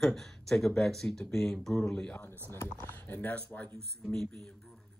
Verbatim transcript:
take a backseat to being brutally honest, nigga. And that's why you see me being brutally